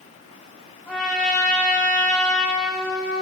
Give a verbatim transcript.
(no speech)